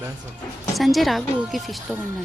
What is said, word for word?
ಸಂಜೆ ರಾಗು ಹೋಗಿ ಫಿಶ್ ತೊಗೊಂಡು